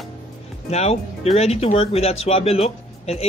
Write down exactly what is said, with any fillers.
Now, you're ready to work with that suave look and